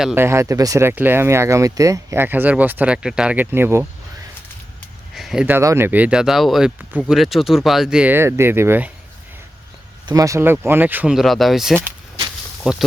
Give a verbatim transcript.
হাতে বেছে রাখলে আমি আগামীতে এক হাজার বস্তার একটা টার্গেট নেব। এই দাদাও নেবে, এই দাদাও ওই পুকুরের চতুর্পাশ দিয়ে দিয়ে দেবে। তো মাশাআল্লাহ অনেক সুন্দর আদা হয়েছে। কত